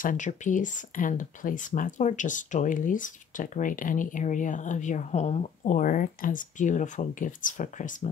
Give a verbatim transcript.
centerpiece and a placemat, or just doilies. Decorate any area of your home or as beautiful gifts for Christmas.